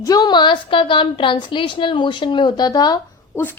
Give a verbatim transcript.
जो मास का काम ट्रांसलेशनल मोशन में होता था उस